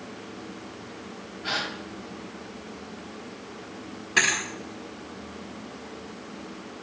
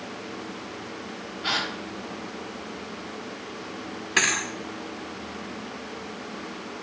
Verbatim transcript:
(no speech)